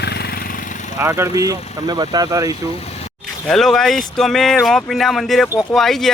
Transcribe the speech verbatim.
આગળ બી તમને બતાવતા રહીશું। હેલો ગાઈસ, તો અમે રોમાપીરના મંદિરે પોકવા આવી ગયા।